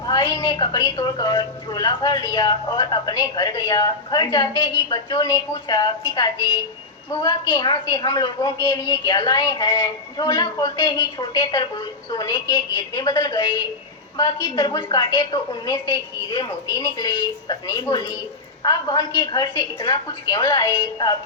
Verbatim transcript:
भाई ने ककड़ी तोड़कर झोला भर लिया और अपने घर गया। घर जाते ही बच्चों ने पूछा, पिताजी बुआ के यहाँ से हम लोगों के लिए क्या लाए हैं? झोला खोलते ही छोटे तरबूज सोने के गेट में बदल गए। बाकी तरबूज काटे तो उनमें से हीरे मोती निकले। पत्नी बोली, आप बहन के घर से इतना कुछ क्यों लाए? आप